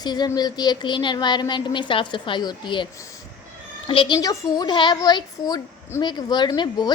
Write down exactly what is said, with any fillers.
Oxygen मिलती है, clean environment में साफ़ सफाई होती है। लेकिन जो फूड है वो एक फूड में वर्ल्ड में बहुत